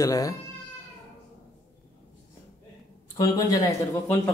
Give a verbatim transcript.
जलाया? कौन कौन जलाया तेरे को? कौन